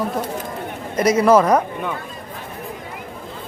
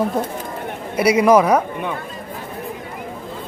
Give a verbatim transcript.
এটা কি নর? হ্যাঁ, নর।